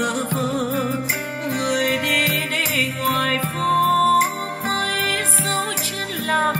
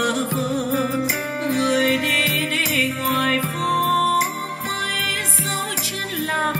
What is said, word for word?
người đi đi ngoài phố mấy dấu chân lạc